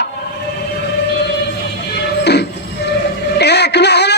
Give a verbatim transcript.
এক না হলে